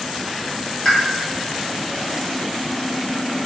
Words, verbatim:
(no speech)